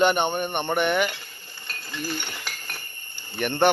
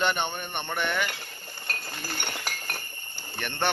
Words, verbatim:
അവന് നമ്മുടെ ഈ എന്താ